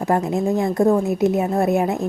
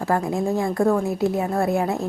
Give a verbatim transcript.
അപ്പോൾ അങ്ങനെയൊന്നും ഞങ്ങൾക്ക് തോന്നിയിട്ടില്ല എന്ന് പറയുകയാണ്.